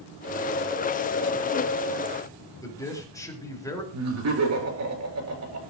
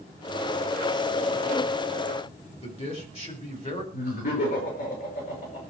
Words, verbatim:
The dish should be very...